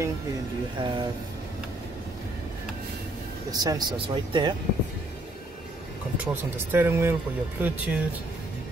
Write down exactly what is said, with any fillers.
And you have the sensors right there. Controls on the steering wheel for your Bluetooth.